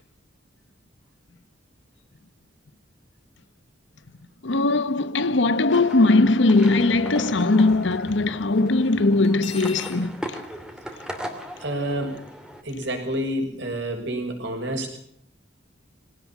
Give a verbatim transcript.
Uh, and what about mindfully? I like the sound of that, but how do you do it seriously? Um, exactly, uh, being honest.